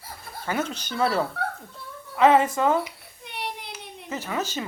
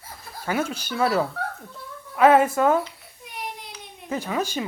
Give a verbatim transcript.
장난좀 치지 마렴. 아야 했어? 네네네네. 그래 장난치지 마.